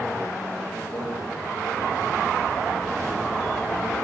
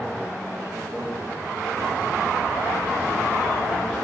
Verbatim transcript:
(no speech)